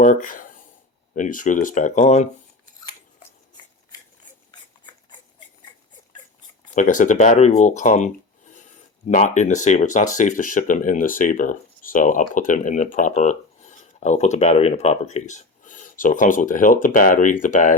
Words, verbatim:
work. Then you screw this back on. Like I said, the battery will come not in the Sabre. It's not safe to ship them in the Sabre. So I'll put them in the proper, I will put the battery in the proper case. So it comes with the hilt, the battery, the bag,